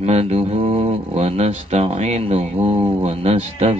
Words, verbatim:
نحمده ونستعينه ونستغفره